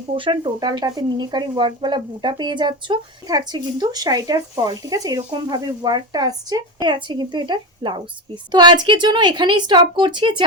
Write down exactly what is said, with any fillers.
Portion টোটালটাতে meenakari ওয়ার্কওয়ালা বুটা পেয়ে যাচ্ছ। থাকছে কিন্তু শাড়িটার ফল, ঠিক আছে, এরকম ভাবে ওয়ার্কটা আসছে। আছে কিন্তু এটা ব্লাউজ পিস। তো আজকের জন্য এখানেই স্টপ করছি।